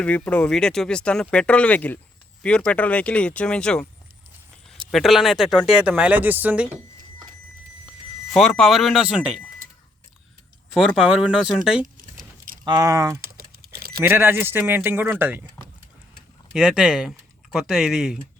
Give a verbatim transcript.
ఇప్పుడు వీడియో చూపిస్తాను. Petrol vehicle, pure petrol vehicle. ఇంచుమించు పెట్రోల్ అని అయితే ట్వంటీ అయితే మైలేజ్ ఇస్తుంది. ఫోర్ పవర్ విండోస్ ఉంటాయి, ఫోర్ పవర్ విండోస్ ఉంటాయి. మిర్రర్ అసిస్టెంటింగ్ కూడా ఉంటుంది. ఇదైతే కొత్త, ఇది